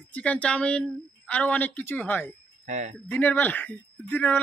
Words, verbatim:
Chicken chowmein আরো অনেক কিছু হয়। হ্যাঁ, দিনের বেলা দিনের বেলা